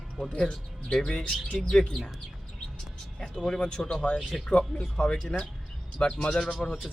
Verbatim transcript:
ওদের বেবি টিকবে কি না, এত পরিমাণ ছোটো হয় যে ড্রপ মিল্ক হবে কি না। বাট মজার ব্যাপার হচ্ছে